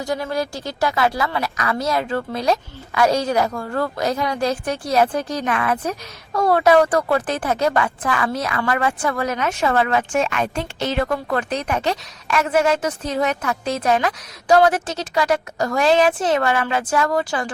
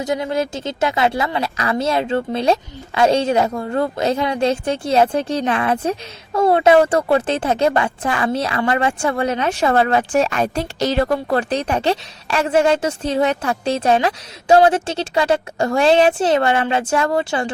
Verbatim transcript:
দুজনে মিলে টিকিটটা কাটলাম, মানে আমি আর রূপ মিলে। আর এই যে দেখো রূপ এখানে দেখছে কি আছে কি না আছে, ও ওটা ও তো করতেই থাকে। বাচ্চা, আমি আমার বাচ্চা বলে না, সবার বাচ্চাই আই থিঙ্ক এইরকম করতেই থাকে, এক জায়গায় তো স্থির হয়ে থাকতেই চায় না। তো আমাদের টিকিট কাটা হয়ে গেছে, এবার আমরা যাবো চন্দ্র